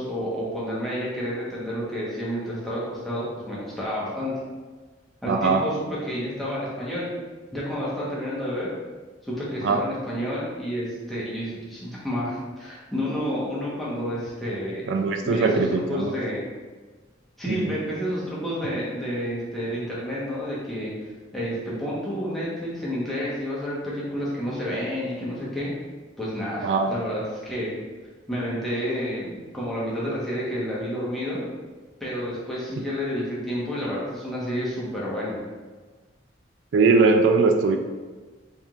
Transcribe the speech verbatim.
o, o ponerme ahí a querer entender lo que decía mientras estaba acostado, pues me gustaba bastante. Al tiempo Ajá, supe que ya estaba en español. Ya cuando estaba terminando de ver, supe que estaba en ajá. español y este, y yo dije, "Chinta madre". No, uno, uno cuando este Cuando viste veía esa esos crítica, trucos ¿no? de, sí, ve- ves esos trucos de, de, este, de internet, ¿no? De que este, pon tu Netflix en inglés y vas a ver películas que no se ven y que no sé qué. Pues nada, la Ajá. verdad es que me aventé como la mitad de la serie que la vi dormido, pero después sí ya le dediqué tiempo y la verdad es una serie súper buena. Sí, la neta la estoy.